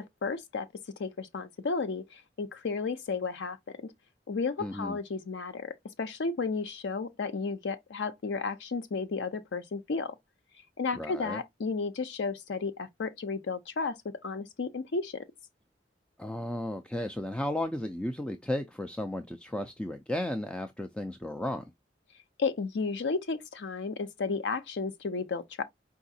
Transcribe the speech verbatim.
The first step is to take responsibility and clearly say what happened. Real Mhm. apologies matter, especially when you show that you get how your actions made the other person feel. And after Right. that, you need to show steady effort to rebuild trust with honesty and patience. Oh, okay. So then how long does it usually take for someone to trust you again after things go wrong? It usually takes time and steady actions to rebuild trust.